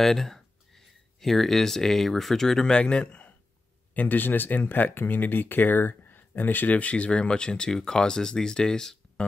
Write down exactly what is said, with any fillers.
Here is a refrigerator magnet. Indigenous Impact Community Care Initiative. She's very much into causes these days.